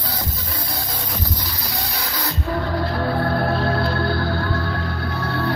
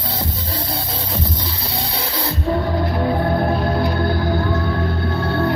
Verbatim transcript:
(no speech)